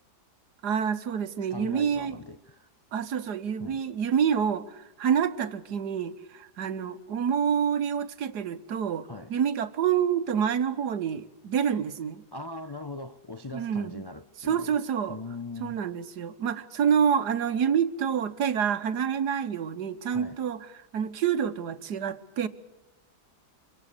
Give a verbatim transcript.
ああ、そうですね。スタンバイザーなん弓、で。あ、そうそう、うん。弓、弓を放った時に、あの、重りをつけてると、はい。弓がポーンと前の方に出るんですね。ああ、なるほど。押し出うす感じにん。なるっていう。そうそううーそう。そうん。なんですよ。まあ、その、あの、弓と手が離れないように、ちゃはい。んと、あの、弓道とは違って、